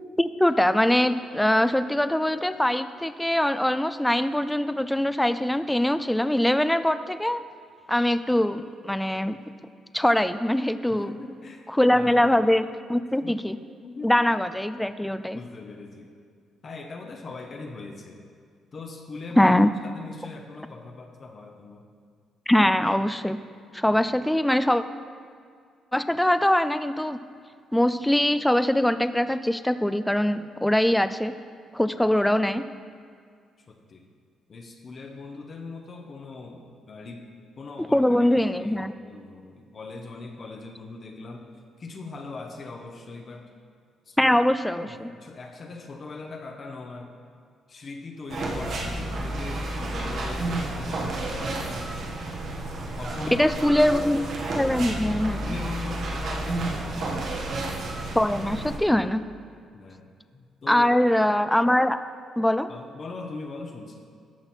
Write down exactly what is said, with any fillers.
কিছুটা মানে আহ, সত্যি কথা বলতে ফাইভ থেকে অলমোস্ট নাইন পর্যন্ত প্রচন্ড সাই ছিলাম, টেনেও ছিলাম, ইলেভেনের পর থেকে আমি একটু মানে ছড়াই, মানে একটু মানে খোলামেলা ভাবে বুঝতে শিখি। দানা গজা, এক্স্যাক্টলি ওটাই। বুঝতে পেরেছি। হ্যাঁ, এটা বোধহয় সবাইকারই হয়েছে। তো স্কুলে হ্যাঁ, বন্ধুদের সাথে নিশ্চয়ই এখনো কথাবার্তা হয় তোমার? হ্যাঁ অবশ্যই। সবার সাথেই মানে সবার সাথে হয়তো হয় না, কিন্তু মোস্টলি সবার সাথে কন্ট্যাক্ট রাখার চেষ্টা করি, কারণ ওরাই আছে, খোঁজ খবর ওরাও নেয়। সত্যি, ওই স্কুলের বন্ধুদের মতো কোনো আহ, রি- কোনো কোনো বন্ধুই অল্টারনেটিভ নেই, নেই। হ্যাঁ। কলেজ, অনেক কলেজের বন্ধু দেখলাম, কিছু ভালো আছে অবশ্যই, বাট হ্যাঁ স্কুল অবশ্যই অবশ্যই। একসাথে ছোটবেলাটা কাটানো আর স্মৃতি তৈরি করা, এতে এটা অসম্ভব স্কুলের বন্ধু ছাড়া স্কুলের বন্ধুদের সাথে হয় না। হয় না, সত্যি হয় না। হ্যাঁ। তো আর আহ, আমার, বলো। আহ, বলো বলো, তুমি বলো, শুনছি।